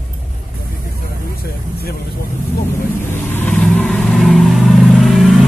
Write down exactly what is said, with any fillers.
Vi får se vad vi ska